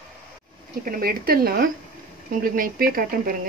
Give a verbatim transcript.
இப்போ நம்ம எடுத்துடலாம். உங்களுக்கு நான் இப்போயே காட்டுறேன் பாருங்கள்.